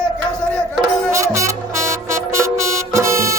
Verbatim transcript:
(no speech)